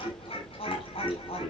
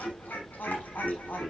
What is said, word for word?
(no speech)